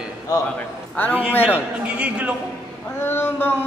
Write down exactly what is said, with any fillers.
Oh. Bakit? Anong meron? Nagigigil ako. Ano naman bang